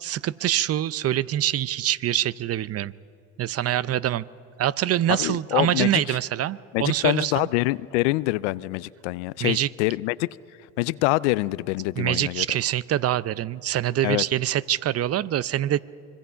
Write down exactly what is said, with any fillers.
sıkıntı şu, söylediğin şeyi hiçbir şekilde bilmiyorum. Ne sana yardım edemem. E hatırlıyorum, nasıl, Abi, amacın Magic, neydi mesela? Magic bence daha derin, derindir bence Magic'ten ya. Şey, Magic, der, Magic, Magic daha derindir benim dediğim oyuna göre. Magic kesinlikle daha derin. Senede evet. bir yeni set çıkarıyorlar da senin de